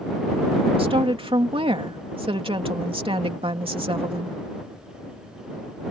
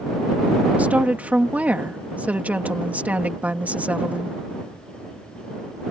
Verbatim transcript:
"Started from where?" said a gentleman standing by Missus Evelyn.